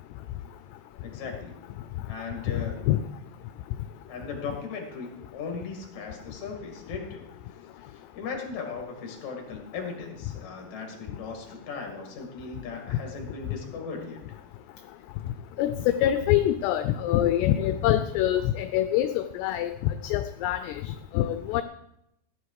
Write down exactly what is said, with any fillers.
Exactly. And uh, and the documentary only scratched the surface, didn't it? Imagine the amount of historical evidence uh, that's been lost to time or simply that hasn't been discovered yet. It's a terrifying thought. Uh, entire cultures, entire ways of life uh, just vanished. Uh, what